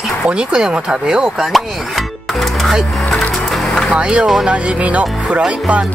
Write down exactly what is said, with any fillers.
お肉でも食べようかね。はい、毎度おなじみのフライパン